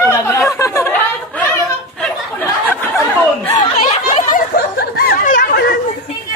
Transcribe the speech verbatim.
Ulan na. Ulan.